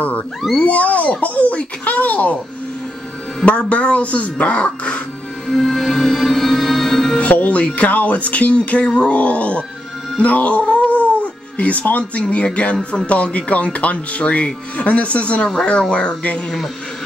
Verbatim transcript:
Whoa! Holy cow! Barbaros is back! Holy cow, it's King K. Rool! No! He's haunting me again from Donkey Kong Country! And this isn't a Rareware game!